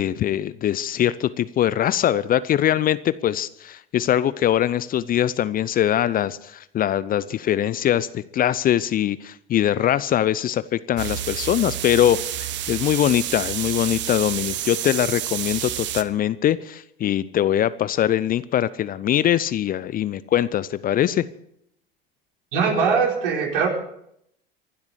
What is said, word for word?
de, de cierto tipo de raza, ¿verdad? Que realmente pues es algo que ahora en estos días también se da, las, la, las diferencias de clases y, y de raza a veces afectan a las personas, pero es muy bonita, es muy bonita, Dominic. Yo te la recomiendo totalmente y te voy a pasar el link para que la mires y, y me cuentas, ¿te parece? Nada más, este, claro.